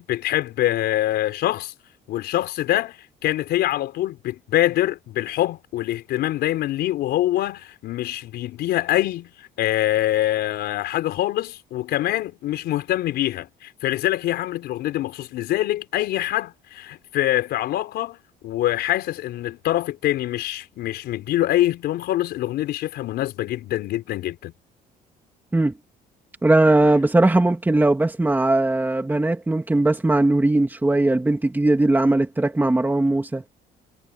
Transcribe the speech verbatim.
بتحب آه، شخص، والشخص ده كانت هي على طول بتبادر بالحب والاهتمام دايما ليه، وهو مش بيديها اي آه، حاجة خالص، وكمان مش مهتم بيها. فلذلك هي عملت الاغنية دي مخصوص. لذلك اي حد في في علاقة وحاسس ان الطرف التاني مش مش مديله اي اهتمام خالص، الاغنية دي شايفها مناسبة جدا جدا جدا. مم. انا بصراحة ممكن لو بسمع آه، بنات، ممكن بسمع نورين شوية، البنت الجديدة دي اللي عملت تراك مع مروان موسى.